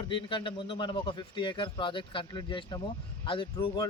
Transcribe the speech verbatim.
దీనికంటే ముందు మనం ఒక ఫిఫ్టీ ఏకర్స్ ప్రాజెక్ట్ కంప్లీట్ చేసినాము. అది ట్రూ గోల్డ్